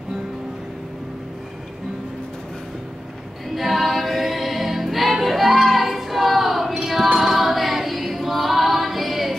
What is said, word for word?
And I remember how you told me all that you wanted